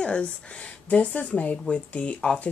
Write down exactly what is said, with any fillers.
is. This is made with the Office